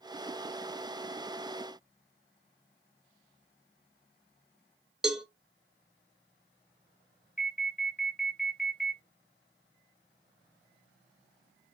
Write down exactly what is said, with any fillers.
(no speech)